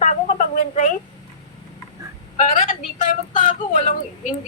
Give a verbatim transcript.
Tago kapag win race? Para, di tayo magtago. Walang, hindi